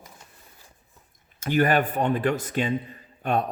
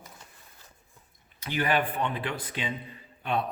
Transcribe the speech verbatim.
you have on the goat skin uh,